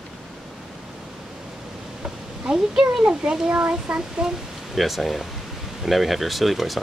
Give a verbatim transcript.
Are you doing a video or something? Yes, I am. And now we have your silly voice on.